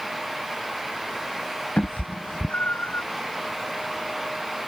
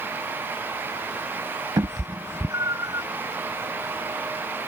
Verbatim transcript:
(no speech)